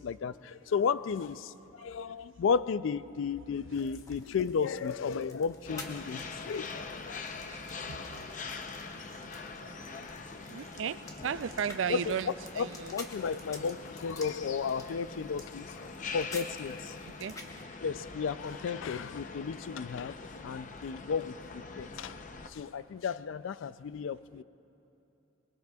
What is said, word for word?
like that. So one thing is, one thing they they, they, they, they trained us with, or my mom trained me with. Okay, that's the fact that you One thing, don't. one, one, one thing my, my mom trained us, or our parents trained us is contentment. Okay. Yes, we are contented with the little we have and the what we we get. So I think that and that has really helped me